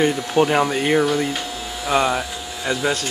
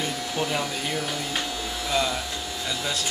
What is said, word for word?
To pull down the ear really uh, as best as